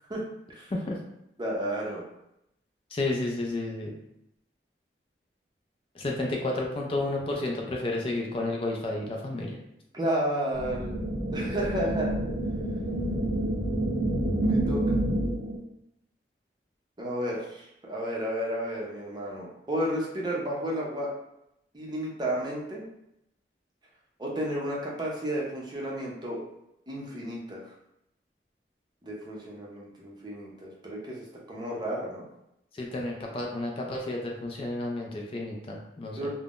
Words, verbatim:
Claro. Sí, sí, sí, sí, sí. setenta y cuatro punto uno por ciento prefiere seguir con el Wi-Fi y la familia. Claro. Me toca. A ver, a ver, a ver, a ver, mi hermano. Poder respirar bajo el agua ilimitadamente o tener una capacidad de funcionamiento infinita. De funcionamiento infinita. Espero que eso está como rara, ¿no? Sí, tener capa- una capacidad de funcionamiento infinita, no Yo sé.